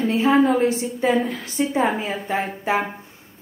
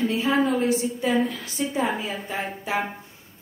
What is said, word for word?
niin hän oli sitten sitä mieltä, että